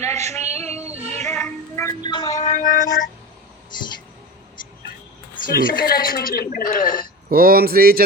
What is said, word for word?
Lakshmi Om Shri